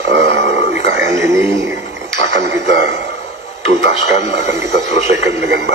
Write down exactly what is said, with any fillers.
uh, I K N ini akan kita tuntaskan, akan kita selesaikan dengan baik.